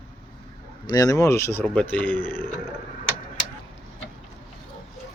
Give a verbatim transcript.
Я не можу щось робити і